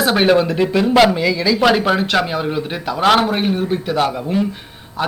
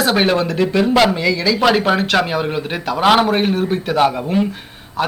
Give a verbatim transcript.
சபையில வந்துட்டு பெரும்பான்மையை எடப்பாடி பழனிசாமி அவர்கள் வந்துட்டு தவறான முறையில் நிரூபித்ததாகவும்